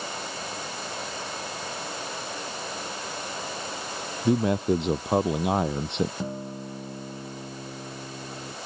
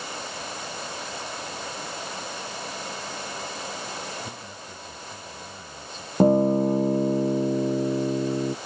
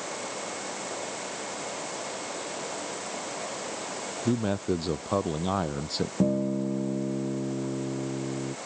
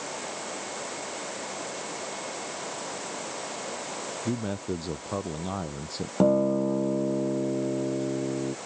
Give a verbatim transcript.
Two methods of puddling iron.